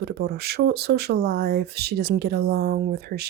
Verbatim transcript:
bit about her social life. She doesn't get along with her